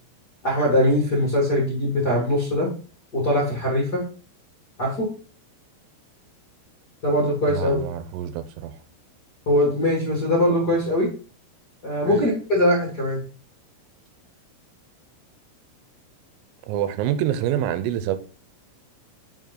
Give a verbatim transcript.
احمد امين في المسلسل الجديد بتاع النص ده، وطالع في الحريفه، عارفه؟ ده برضه كويس لا قوي. ما اعرفوش ده بصراحة. هو ماشي، بس ده برضه كويس قوي. آه ممكن يكون كذا واحد كمان. هو احنا ممكن نخلينا مع قنديل لسبب.